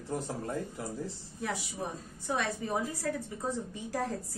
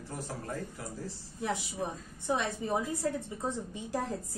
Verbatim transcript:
Throw some light on this? Yeah, sure. So as we already said, it's because of beta H C